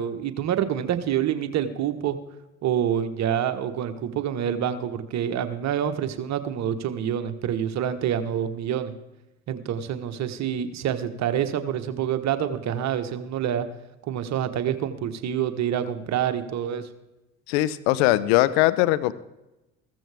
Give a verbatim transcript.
¿Y tú me recomiendas que yo limite el cupo o ya, o con el cupo que me dé el banco? Porque a mí me habían ofrecido una como de ocho millones, pero yo solamente gano dos millones. Entonces no sé si, si aceptar esa por ese poco de plata, porque ajá, a veces uno le da como esos ataques compulsivos de ir a comprar y todo eso. Sí, s- o sea, yo acá te recomiendo.